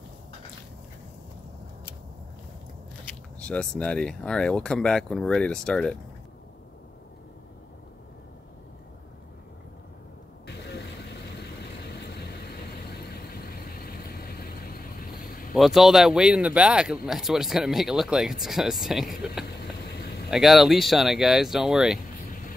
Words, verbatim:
Just nutty. All right, we'll come back when we're ready to start it. Well, it's all that weight in the back. That's what it's going to make it look like it's going to sink. I got a leash on it, guys. Don't worry.